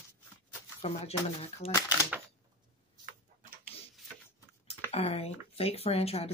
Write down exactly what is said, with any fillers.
for my Gemini collective. All right, fake friend tried to